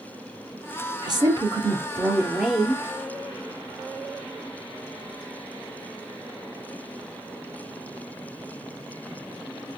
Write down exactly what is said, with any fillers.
I simply couldn't throw it away.